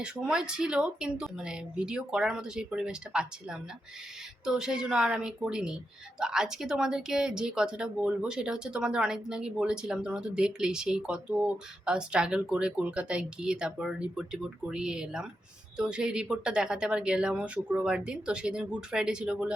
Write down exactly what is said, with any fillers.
সময় ছিল কিন্তু মানে ভিডিও করার মতো সেই পরিবেশটা পাচ্ছিলাম না, তো সেই জন্য আর আমি করিনি। তো আজকে তোমাদেরকে যে কথাটা বলবো সেটা হচ্ছে, তোমাদের অনেকদিন আগে বলেছিলাম, তোমরা তো দেখলেই সেই কত স্ট্রাগল করে কলকাতায় গিয়ে তারপর রিপোর্ট টিপোর্ট করিয়ে এলাম। তো সেই রিপোর্টটা দেখাতে আবার গেলামও শুক্রবার দিন। তো সেদিন গুড ফ্রাইডে ছিল বলে